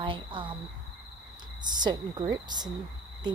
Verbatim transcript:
um, certain groups and